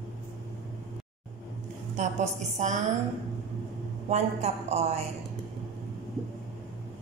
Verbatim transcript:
Tapos isang one cup oil.